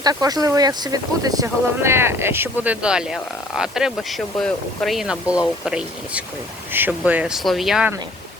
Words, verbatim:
Так важливо, як це відбудеться, головне, що буде далі. А треба, щоб Україна була українською, щоб слов'яни